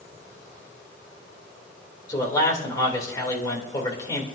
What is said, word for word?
So at last in August, Hallie went over to camp